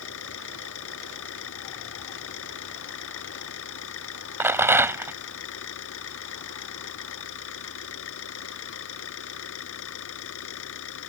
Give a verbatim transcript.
(no speech)